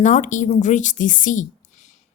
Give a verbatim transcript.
not even reach the sea.